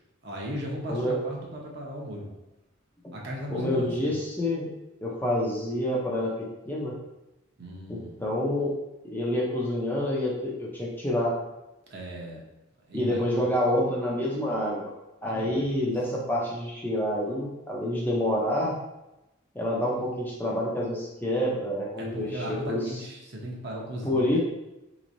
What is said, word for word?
Aí eu já vou Como passar já eu, parto para preparar o molho. A carne está como eu cozinhando. disse, eu fazia quando era pequena, Hum, então ele ia cozinhando, eu, ia ter- eu tinha que tirar é, e e depois jogar outra na mesma água. Aí, nessa parte de tirar aí, além de demorar, ela dá um pouquinho de trabalho, que às vezes quebra, é é ruim porque a mexer, água tá por isso, quente. Você tem que parar o por cozimento. isso,